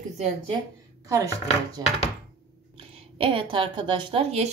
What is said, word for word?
güzelce karıştıracağım. Evet arkadaşlar, yeşil